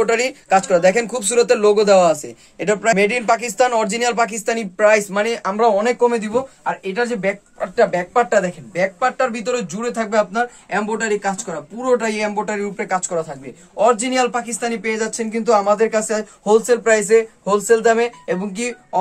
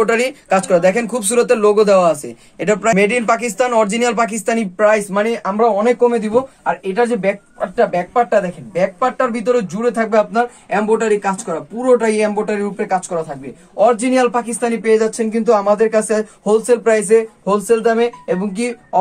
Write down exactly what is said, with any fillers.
কাজ করা দেখেন খুব সুরতের লোগো দেওয়া আছে। এটা প্রায় made in Pakistan, original Pakistani price, মানে আমরা অনেক কমে দিব। আর এটা যে ব্যাক পার্টটা, ব্যাক পার্টটা দেখেন, ব্যাক পার্টটার ভিতরে জুড়ে থাকবে আপনার এমব্রয়ডারি কাজ করা, পুরোটাই এমব্রয়ডারির উপরে কাজ করা থাকবে। অরিজিনাল পাকিস্তানি পেয়ে যাচ্ছেন কিন্তু আমাদের কাছে হোলসেল প্রাইসে, হোলসেল দামে এবং কি